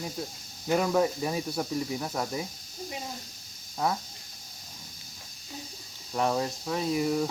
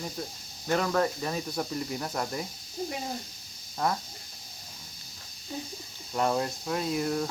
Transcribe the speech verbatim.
Ganito, meron ba ganito sa Pilipinas, ate? Ha? Flowers for you.